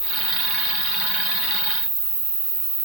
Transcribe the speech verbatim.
(no speech)